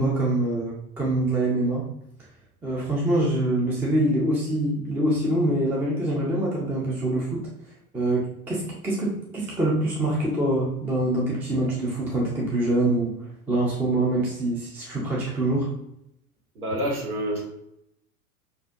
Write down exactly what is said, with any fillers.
Moi, comme, euh, comme de la M M A. Euh, franchement, je- le C V, il est aussi, il est aussi long, mais la vérité, j'aimerais bien m'attarder un peu sur le foot. Euh, qu'est-ce qui, qu'est-ce que, qu'est-ce qui t'a le plus marqué, toi, dans, dans tes petits matchs de foot quand tu étais plus jeune ou là en ce moment, même si, si tu le pratiques toujours? Bah là, je,